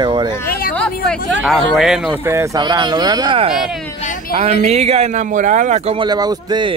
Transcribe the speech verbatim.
Ah, bueno, ustedes sabrán, ¿lo verdad? Amiga enamorada, ¿cómo le va a usted?